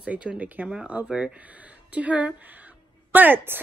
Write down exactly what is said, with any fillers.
So I turned the camera over to her. But